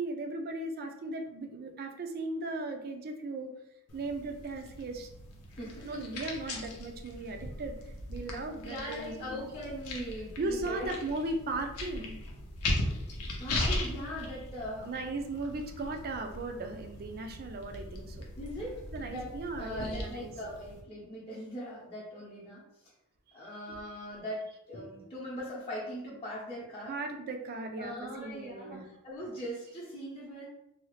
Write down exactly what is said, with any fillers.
Everybody is asking that b- after seeing the K G F, you named it as H. No, we are not that much movie addicted. We love that. Yeah, like how can we? You saw that movie Parking. Parking, yeah, that uh, nice movie which got a award uh, in the national award. I think so. Is it? The nice, that yeah, uh, yeah, like nice. uh, wait, let me tell the, that only na uh, that um, two members are fighting to park their car. Park the car. Yeah, the Ah, scene. Yeah, yeah. I was just seeing that when